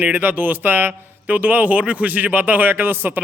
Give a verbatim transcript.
ਨੇੜੇ ਦਾ ਦੋਸਤ ਆ ਤੇ ਉਦੋਂ ਬਾਅਦ ਹੋਰ ਵੀ ਖੁਸ਼ੀ 'ਚ ਵਾਧਾ ਹੋਇਆ ਕਿ ਸਤਨਾਮ